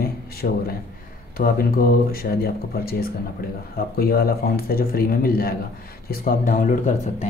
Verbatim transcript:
Show हो रहे हैं, तो आप इनको शायद ही आपको परचेज़ करना पड़ेगा। आपको ये वाला फ़ॉन्ट्स है जो फ्री में मिल जाएगा, जिसको आप डाउनलोड कर सकते हैं।